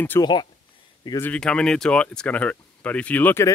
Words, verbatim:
in too hot, because if you come in here too hot, it's going to hurt. But if you look at it,